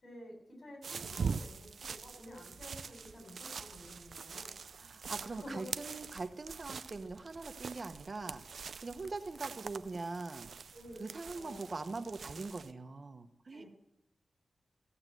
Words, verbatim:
네, 기차에 우리 안 태워서 기차 아, 그럼 갈등, 갈등 상황 때문에 화나서 뛴 게 아니라 그냥 혼자 생각으로 그냥 그 상황만 보고 앞만 보고 달린 거네요.